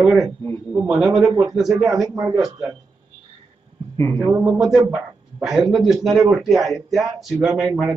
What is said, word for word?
बरोबर आहे. मनामध्ये पोचण्यासाठी अनेक मार्ग असतात. त्यामुळे मग मग ते बाहेरनं दिसणाऱ्या गोष्टी आहेत त्या सिग्मा माइंड म्हणा